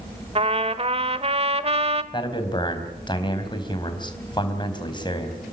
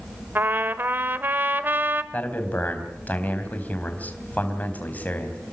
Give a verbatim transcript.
That a bit burned, dynamically humorous, fundamentally serious.